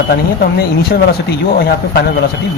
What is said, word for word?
पता नहीं है, तो हमने इनिशियल वेलोसिटी यू और यहाँ पे फाइनल वेलोसिटी